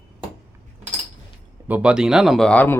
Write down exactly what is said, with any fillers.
இப்போ பார்த்தீங்கன்னா நம்ம ஆர்மல்